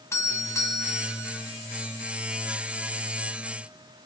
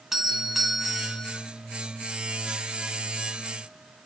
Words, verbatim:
(no speech)